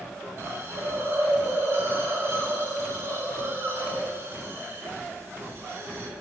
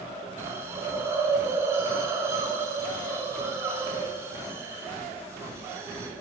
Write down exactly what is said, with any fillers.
(no speech)